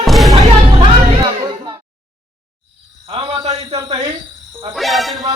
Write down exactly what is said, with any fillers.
हाँ माता जी चलते ही अपने आशीर्वाद